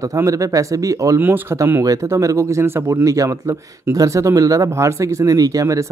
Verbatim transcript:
था, मेरे पे पैसे भी ऑलमोस्ट खत्म हो गए थे, तो मेरे को किसी ने सपोर्ट नहीं किया, मतलब घर से तो मिल रहा था, बाहर से किसी ने नहीं किया मेरे